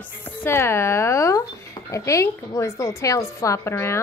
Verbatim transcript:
So, I think, well, his little tail's flopping around.